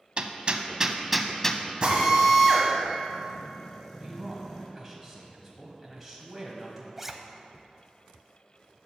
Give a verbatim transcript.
Be wrong, I should say henceforth, and I swear not to.